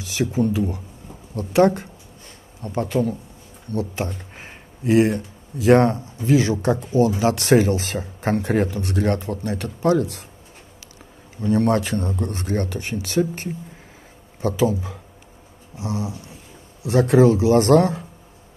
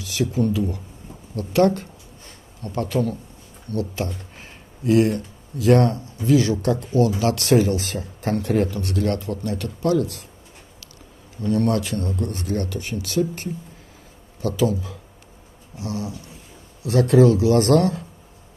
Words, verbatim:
секунду вот так, а потом вот так. И я вижу, как он нацелился, конкретно взгляд вот на этот палец. Внимательно, взгляд очень цепкий. Потом а, закрыл глаза,